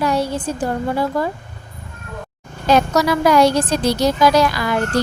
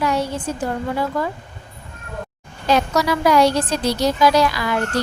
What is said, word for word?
আমরা আই গেছি ধর্মনগর। এখন আমরা আই গেছি দিঘির পাড়ে আর